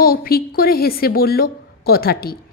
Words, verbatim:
ও ফিক করে হেসে বলল কথাটি।